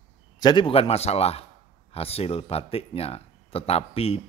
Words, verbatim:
Jadi bukan masalah hasil batiknya, tetapi